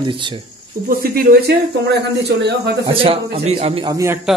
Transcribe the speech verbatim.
দিচ্ছে উপস্থিতি রয়েছে, তোমরা এখান দিয়ে চলে যাও। হয়তো আচ্ছা আমি আমি আমি একটা